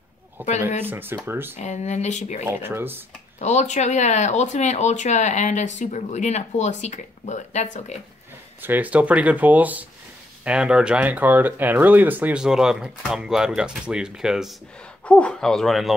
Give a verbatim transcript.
Ultimates and supers. And then this should be right Ultras. Here. The Ultra, we got an Ultimate, Ultra, and a Super, but we did not pull a Secret. But that's okay. Okay, still pretty good pulls. And our Giant card. And really, the sleeves is what I'm, I'm glad we got some sleeves because whew, I was running low.